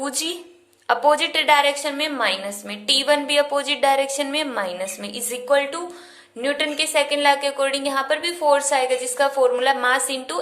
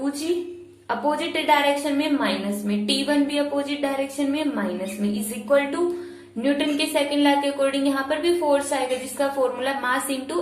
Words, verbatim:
जी opposite direction में minus में, T one भी अपोजिट डायरेक्शन में माइनस में, इज इक्वल टू न्यूटन के सेकंड लॉ के अकॉर्डिंग यहाँ पर भी फोर्स आएगा जिसका फॉर्मूला मास इंटू